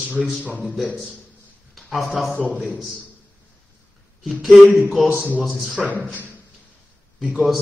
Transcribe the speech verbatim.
raised from the dead after four days. He came because he was his friend, because